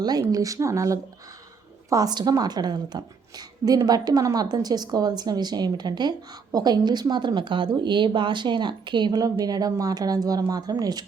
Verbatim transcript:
వల్ల ఇంగ్లీష్ను అనాల ఫాస్ట్గా మాట్లాడగలుగుతాం. దీన్ని బట్టి మనం అర్థం చేసుకోవాల్సిన విషయం ఏమిటంటే ఒక ఇంగ్లీష్ మాత్రమే కాదు, ఏ భాష అయినా కేవలం వినడం మాట్లాడడం ద్వారా మాత్రం నేర్చుకో